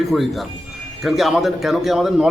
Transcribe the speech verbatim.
করে দিতে পারবো। কারণ কি আমাদের কেন কি আমাদের